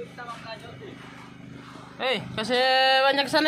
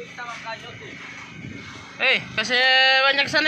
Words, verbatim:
Eh, kasih banyak sana.